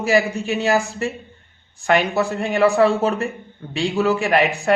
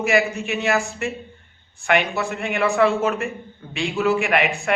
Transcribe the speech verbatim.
একদিকে নিয়ে আসবে, সাইন কসে ভেঙে লসাগু করবে, বি গুলোকে রাইট সাইড